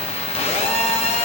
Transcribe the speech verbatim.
(no speech)